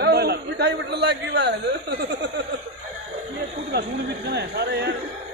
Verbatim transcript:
मिठाई बटन लग गई। ये कुछ का सून भी सारे यार